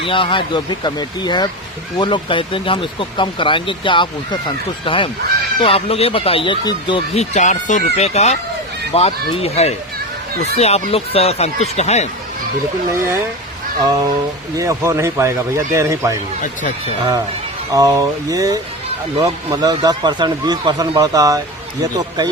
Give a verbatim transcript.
यहाँ जो भी कमेटी है वो लोग कहते हैं कि हम इसको कम कराएंगे, क्या आप उनसे संतुष्ट हैं? तो आप लोग ये बताइए कि जो भी चार सौ रुपये का बात हुई है उससे आप लोग संतुष्ट हैं? बिल्कुल नहीं है, और ये हो नहीं पाएगा भैया, दे नहीं पाएंगे। अच्छा अच्छा। हाँ, और ये लोग मतलब दस परसेंट बीस परसेंट बढ़ता है, ये तो कई